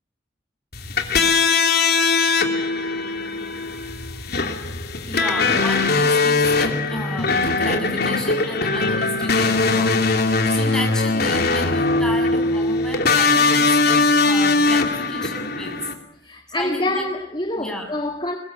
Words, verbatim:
Yeah, one is the uh, gratification and the other is delayed reward. So naturally, when you tired of overwhelmed, that means that uh, gratification wins. So I And think that, then, you know, yeah. uh,